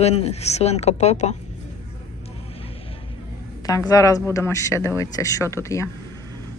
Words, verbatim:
Свин, свинка Пепа. Так, зараз будемо ще дивитися, що тут є.